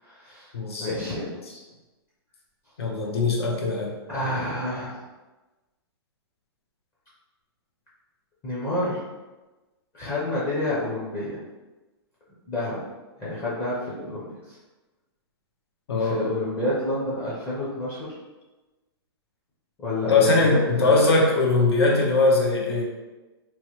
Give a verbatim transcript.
ماشي. يلا اديني سؤال كده حلو. آه. نيمار خد ميدالية أولمبية ذهب، يعني خد ذهب في الأولمبيكس في اه. أولمبياد لندن ألفين واتناشر ولا طب ثانية، أولمبياد انت قصدك اولمبيات اللي هو زي ايه؟